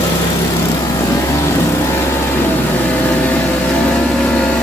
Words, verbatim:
(no speech)